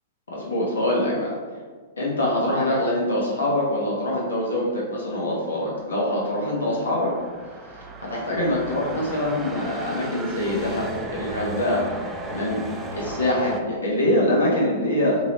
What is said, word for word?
مضبوط، هاقول لك بقى، أنت هتروح الرحلة دي أنت وأصحابك والّا هتروح أنت وزوجتك مثلًا وأطفالك؟ لو هتروح أنت وأصحابك هتحتاج إنك تروح مثلًا آه، أماكن زي دهب، الغردقة، تمام، الساحل، اللي هي الأماكن اللي هي